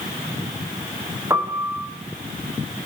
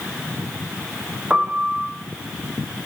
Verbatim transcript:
(no speech)